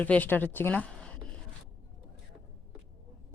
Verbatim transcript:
Start হচ্ছে কিনা।